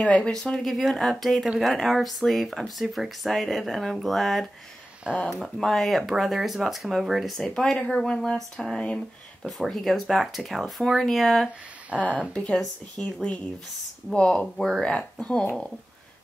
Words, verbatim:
Anyway, we just wanted to give you an update that we got an hour of sleep. I'm super excited and I'm glad. Um, my brother is about to come over to say bye to her one last time before he goes back to California, um, because he leaves while we're at home.